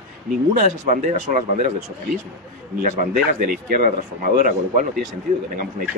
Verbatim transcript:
Ninguna de esas banderas son las banderas del socialismo, ni las banderas de la izquierda transformadora, con lo cual no tiene sentido que tengamos una izquierda